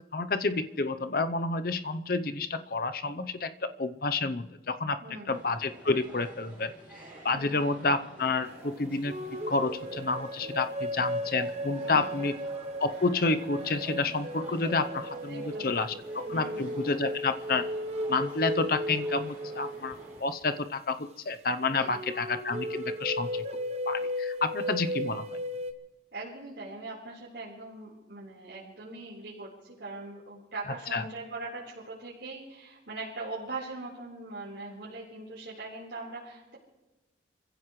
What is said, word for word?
আমার কাছে ব্যক্তিগতভাবে মনে হয় যে সঞ্চয় জিনিসটা করা সম্ভব সেটা একটা অভ্যাসের মধ্যে। যখন আপনি একটা হুম। বাজেট তৈরি করে ফেলবেন। বাজেটের মধ্যে আপনার প্রতিদিনের কি খরচ হচ্ছে না হচ্ছে সেটা আপনি জানছেন। কোনটা আপনি অপচয় করছেন সেটা সম্পর্ক যদি আপনার হাতের মধ্যে চলে আসে, তখন আপনি বুঝে যাবেন আপনার মান্থলি এত টাকা ইনকাম হচ্ছে, আপনার কস্ট এত টাকা হচ্ছে। তার মানে বাকি টাকাটা আমি কিন্তু একটা সঞ্চয় করতে পারি। আপনার কাছে কি মনে হয়? একদমই তাই। আমি আপনার সাথে একদম মানে একদমই এগ্রি করছি। কারণ ও টাকা আচ্ছা, সঞ্চয় করাটা ছোট থেকেই মানে একটা অভ্যাসের মতন মানে হলে কিন্তু সেটা কিন্তু আমরা